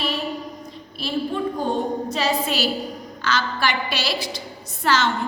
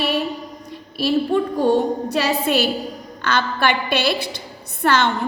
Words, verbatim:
input को जैसे आपका टेक्स्ट, साउंड,